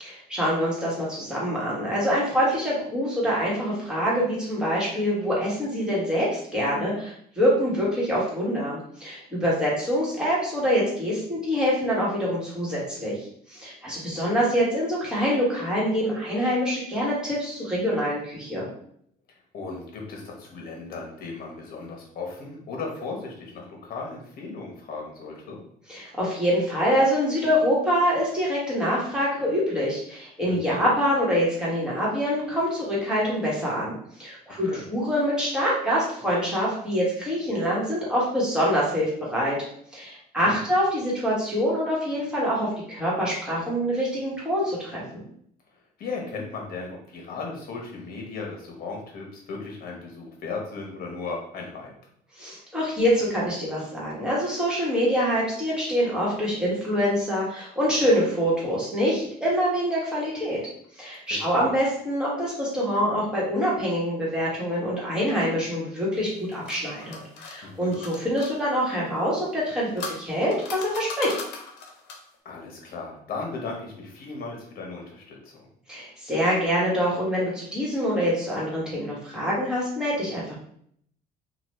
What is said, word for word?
Schauen wir uns das mal zusammen an. Also ein freundlicher Gruß oder einfache Frage wie zum Beispiel, wo essen Sie denn selbst gerne, wirken wirklich oft Wunder. Übersetzungs-Apps oder jetzt Gesten, die helfen dann auch wiederum zusätzlich. Also besonders jetzt in so kleinen Lokalen geben Einheimische gerne Tipps zur regionalen Küche. Und gibt es dazu Länder, in denen man besonders offen oder vorsichtig nach lokalen Empfehlungen fragen sollte? Auf jeden Fall. Also in Südeuropa ist direkte Nachfrage üblich. In Mhm, Japan oder jetzt Skandinavien kommt Zurückhaltung besser an. okay. Kulturen mit stark Gastfreundschaft, wie jetzt Griechenland, sind oft besonders hilfbereit. Achte auf die Situation und auf jeden Fall auch auf die Körpersprache, um den richtigen Ton zu treffen. Wie erkennt man denn, ob virale Social-Media-Restauranttipps wirklich einen Besuch wert sind oder nur ein Hype? Auch hierzu kann ich dir was sagen. Also Social Media Hypes, die entstehen oft durch Influencer und schöne Fotos, nicht immer wegen der Qualität. Schau am Verstehe. besten, ob das Restaurant auch bei unabhängigen Bewertungen und Einheimischen wirklich gut abschneidet. Und Mhm. so findest du dann auch heraus, ob der Trend wirklich hält, was er verspricht. Alles klar. Dann bedanke ich mich vielmals für deine Unterstützung. Sehr gerne doch. Und wenn du zu diesem oder jetzt zu anderen Themen noch Fragen hast, melde dich einfach.